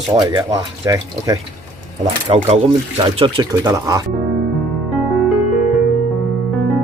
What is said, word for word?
所謂嘅，哇正 ，OK， 好啦，嚿嚿咁就係捽捽佢得啦嚇。